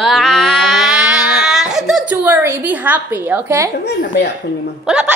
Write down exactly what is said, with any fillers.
Ah, don't you worry, be happy, okay? Wala pa